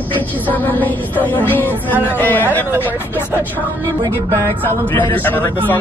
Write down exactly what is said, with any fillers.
Bitches on the ladies, throw your hands in the air. I don't know where to start. Bring it back, tell them play the shit.